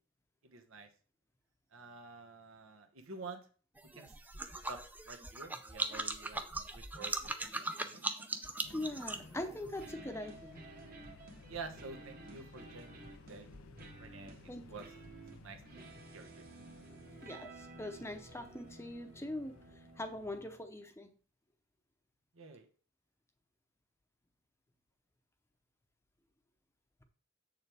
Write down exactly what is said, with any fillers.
It is nice. Uh, if you want, we can stop right here. We have already like recorded fifteen minutes. Yeah, I think that's a good idea. Yeah. So thank you for joining me today, Renee. It Thank was nice to hear you. Yes, it was nice talking to you too. Have a wonderful evening. Yay.